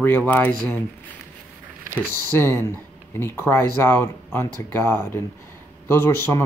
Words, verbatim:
realizing his sin, and he cries out unto God. And those were some of